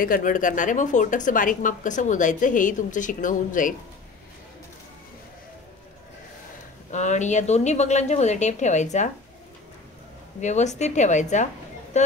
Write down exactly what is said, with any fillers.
Convert करणार आहे। मग फोर टक्सचं बारीक माप कसं मोजायचं हेही तुमचं शिकणं होऊन जाईल। आणि या दोन्ही बंगलांच्या मध्ये टेप ठेवायचा, व्यवस्थित ठेवायचा।